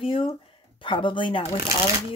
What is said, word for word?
you, probably not with all of you.